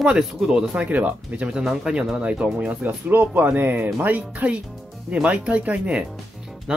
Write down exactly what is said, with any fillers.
こまで速度を出さなければめちゃめちゃ難関にはならないとは思いますが、スロープはね、毎回、ね、毎大会ね、